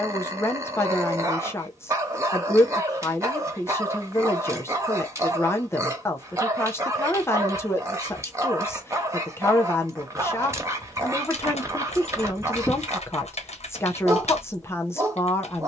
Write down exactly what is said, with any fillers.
was rent by the Rangoshites. A group of highly appreciative villagers collected round them, but who crashed the caravan into it with such force that the caravan broke a shaft and overturned completely onto the donkey cart, scattering pots and pans far and